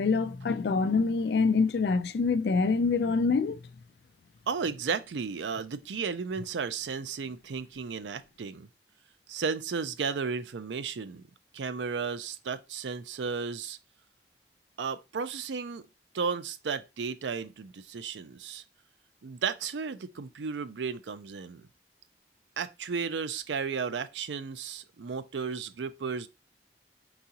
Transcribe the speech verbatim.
of autonomy and interaction with their environment? Oh, exactly. Uh, the key elements are sensing, thinking, and acting. Sensors gather information, cameras, touch sensors. Uh, processing turns that data into decisions. That's where the computer brain comes in. Actuators carry out actions, motors, grippers